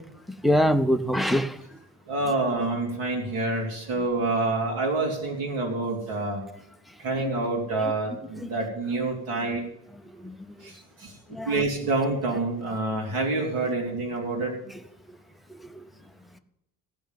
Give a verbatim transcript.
Yeah, I'm good. How are you? Oh, I'm fine here. So uh, I was thinking about uh, trying out uh, that new Thai place downtown. Uh, have you heard anything about it?